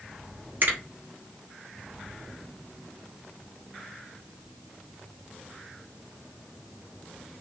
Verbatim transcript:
(no speech)